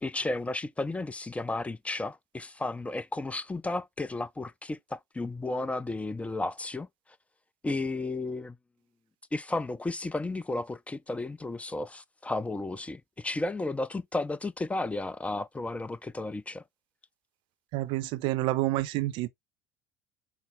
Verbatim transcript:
e c'è una cittadina che si chiama Riccia e fanno, è conosciuta per la porchetta più buona de- del Lazio e, e fanno questi panini con la porchetta dentro che sono favolosi e ci vengono da tutta, da tutta Italia a provare la porchetta da Riccia. Eh, pensa te, non l'avevo mai sentito.